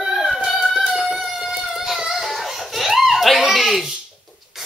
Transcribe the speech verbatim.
Ay, Woody!